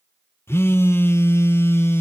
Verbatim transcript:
Hmm.